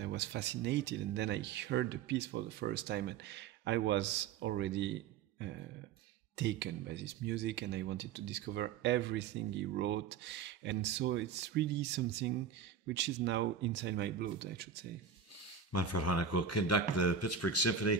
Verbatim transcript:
I was fascinated, and then I heard the piece for the first time, and I was already uh, taken by this music, and I wanted to discover everything he wrote. And so it's really something which is now inside my blood, I should say. Manfred Honeck will conduct the Pittsburgh Symphony